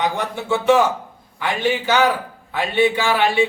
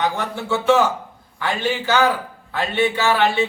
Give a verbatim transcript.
ಭಗವಂತನ ಗೊತ್ತು. ಹಳ್ಳಿ ಕಾರ್ ಹಳ್ಳಿ ಕಾರ್ ಹಳ್ಳಿ